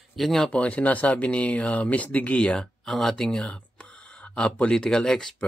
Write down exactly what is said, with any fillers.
Yun nga po ang sinasabi ni uh, Miss De Guia, ang ating uh, uh, political expert.